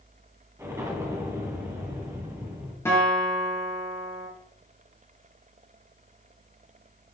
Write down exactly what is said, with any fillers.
(no speech)